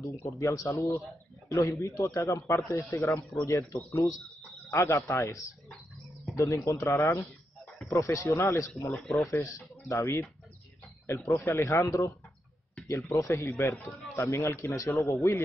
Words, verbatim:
Un cordial saludo y los invito a que hagan parte de este gran proyecto Club Agataes, donde encontrarán profesionales como los profes David, el profe Alejandro y el profe Gilberto, también al kinesiólogo William.